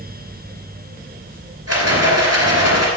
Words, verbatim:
(no speech)